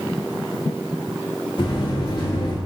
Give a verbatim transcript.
(no speech)